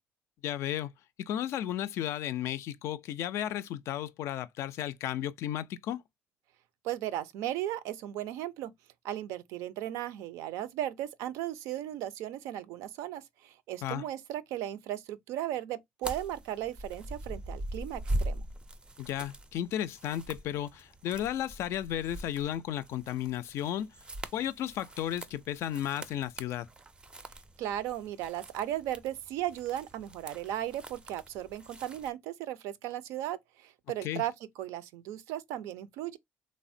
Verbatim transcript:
Ya veo. ¿Y conoces alguna ciudad en México que ya vea resultados por adaptarse al cambio climático? Pues verás, Mérida es un buen ejemplo. Al invertir en drenaje y áreas verdes han reducido inundaciones en algunas zonas. Esto Ah, muestra que la infraestructura verde puede marcar la diferencia frente al clima extremo. ya, qué interesante, pero ¿de verdad las áreas verdes ayudan con la contaminación o hay otros factores que pesan más en la ciudad? Claro, mira, las áreas verdes sí ayudan a mejorar el aire porque absorben contaminantes y refrescan la ciudad, pero Ok, el tráfico y las industrias también influyen.